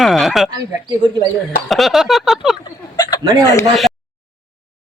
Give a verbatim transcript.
আমি ভেটকে করছি বাইরে মানে